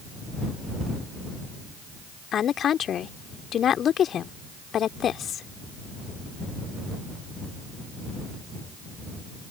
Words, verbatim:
On the contrary, do not look at him, but at this.